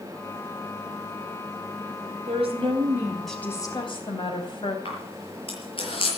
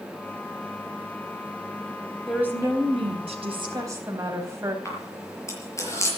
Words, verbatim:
There is no need to discuss the matter further.